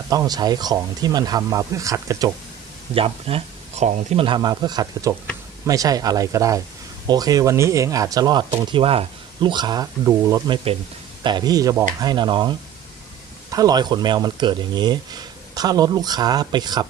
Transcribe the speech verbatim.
ต้องใช้ของที่มันทำมาเพื่อขัดกระจกย้ำนะของที่มันทำมาเพื่อขัดกระจกไม่ใช่อะไรก็ได้โอเควันนี้เองอาจจะรอดตรงที่ว่าลูกค้าดูรถไม่เป็นแต่พี่จะบอกให้นะน้องถ้ารอยขนแมวมันเกิดอย่างนี้ถ้ารถลูกค้าไปขับ